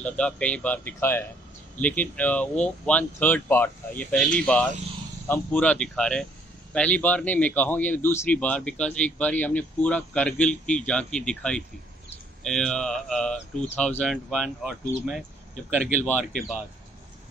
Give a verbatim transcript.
लद्दाख कई बार दिखाया है, लेकिन वो वन थर्ड पार्ट था। ये पहली बार हम पूरा दिखा रहे हैं। पहली बार नहीं मैं कहूँ, ये दूसरी बार, बिकॉज एक बार ही हमने पूरा करगिल की झांकी दिखाई थी टू थाउजेंड वन और टू में, जब करगिल वार के बाद।